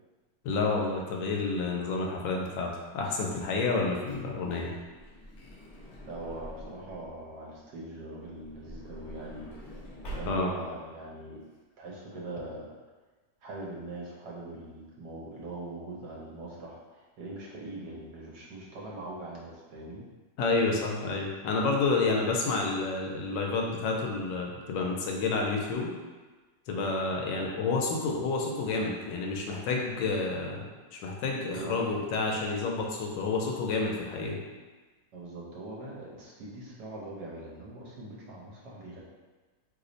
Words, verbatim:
لا والله. طب ايه ال- نظام الحفلات بتاعته احسن في الحقيقة ولا في الاغنية؟ لا هو بصراحة على الستيج راجل لذيذ قوي يعني. اه. هو يعني تحسه كده حابب الناس وحابب المو... اللي هو موجود على المسرح. يعني مش كئيب، يعني مش مش مش طالع مع وجع ناس، فاهمني. ايوه صح، ايوه انا برضو يعني بسمع ال- ال- اللايفات بتاعته اللي بتبقى متسجلة على اليوتيوب. تبقى يعني هو صوته هو صوته جامد، يعني مش محتاج آه، مش محتاج اخراج هو وبتاع عشان يظبط صوته، هو صوته جامد في الحقيقة. بالظبط، هو بقى بس دي الصياعة اللي هو بيعملها ان هو اصلا بيطلع على المسرح بيغني.